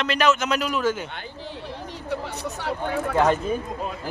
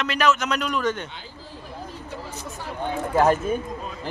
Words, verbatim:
Amin Daud zaman dulu dah dia. Ini ini tempat besar pun. Haji.